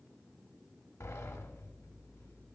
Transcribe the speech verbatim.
(no speech)